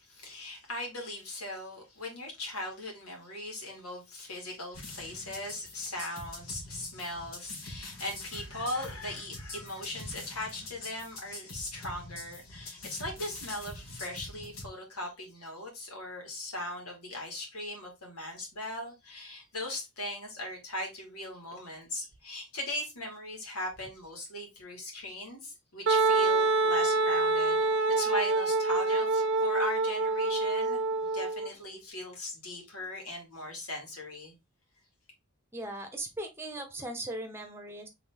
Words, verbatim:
I believe so. When your childhood memories involve physical places, sounds, smells, and people, the e- emotions attached to them are stronger. It's like the smell of freshly photocopied notes or sound of the ice cream of the man's bell. Those things are tied to real moments. Today's memories happen mostly through screens, which feel less grounded. That's why nostalgia f- for our generation definitely feels deeper and more sensory. Yeah, speaking of sensory memories,